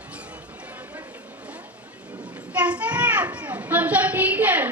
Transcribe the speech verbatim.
कैसे हैं आप सब? हम सब ठीक हैं।